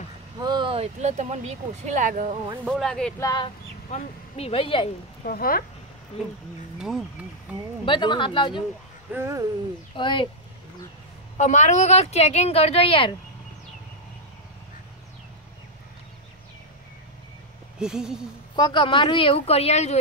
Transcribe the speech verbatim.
હા એટલે તમને બીક ઓછી લાગે મને બહુ લાગે એટલા પણ બીવાઈ જાય હા ભાઈ તમે હાથ લાવજો ઓય અમારું કાક ચેકિંગ કરજો યાર કોક અમારું એવું કરી આલજો